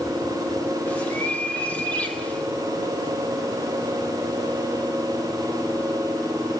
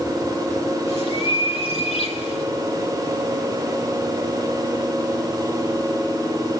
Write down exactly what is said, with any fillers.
(no speech)